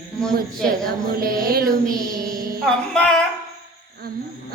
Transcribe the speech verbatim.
ముచ్చగములేలుమి అమ్మా.